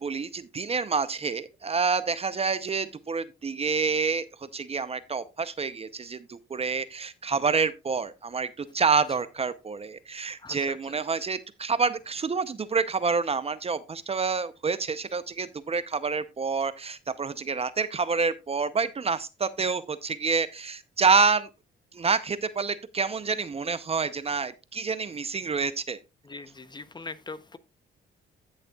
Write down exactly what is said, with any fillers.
বলি যে দিনের মাঝে আ দেখা যায় যে দুপুরের দিকে হচ্ছে গিয়ে আমার একটা অভ্যাস হয়ে গিয়েছে যে দুপুরে খাবারের পর আমার একটু চা দরকার পড়ে। যে আচ্ছা, আচ্ছা। মনে হয় যে একটু খাবার শুধুমাত্র দুপুরের খাবারও না। আমার যে অভ্যাসটা হয়েছে সেটা হচ্ছে গিয়ে দুপুরের খাবারের পর, তারপর হচ্ছে গিয়ে রাতের খাবারের পর বা একটু নাস্তাতেও হচ্ছে গিয়ে চা না খেতে পারলে একটু কেমন জানি মনে হয় যে না কি জানি মিসিং রয়েছে। জি, জি, জি। পূর্ণ একটা